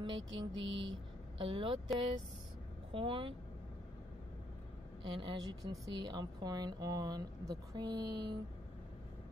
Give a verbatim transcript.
Making the elotes corn, and as you can see, I'm pouring on the cream